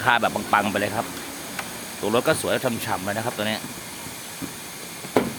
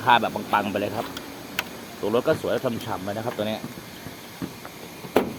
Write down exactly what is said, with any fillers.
คาแบบปังๆไปเลยครับตัวรถก็สวยฉ่ำๆเลยนะครับตัวนี้